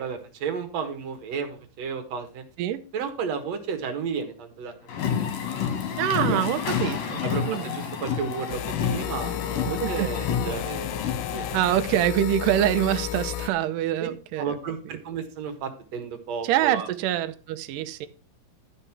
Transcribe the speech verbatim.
Vabbè, facevo un po', mi muovevo, facevo cose, Sì. però con la voce, ceh non mi viene tanto da cantare. Ah, ho capito. Avrò fatto giusto qualche urlo così, ma Ah, okay, quindi quella è rimasta stabile, Sì, okay, no, ho ma proprio per capito. come sono fatto tendo poco Certo, a certo, sì, sì.